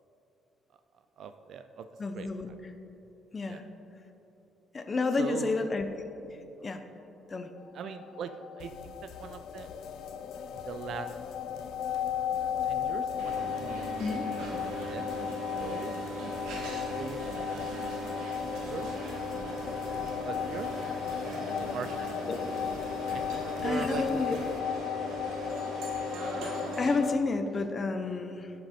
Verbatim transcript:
of the of the Of the script. book. Yeah. Yeah. Yeah, now that you say that, So I think, yeah, tell me. I mean, like I think that one of the the last ten years, one of the best books years last year, The Martian. I think that I there are like haven't, I haven't seen it, but um,